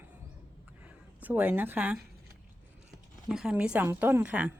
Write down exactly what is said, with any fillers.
สวยนะคะนะคะมีสองต้นค่ะ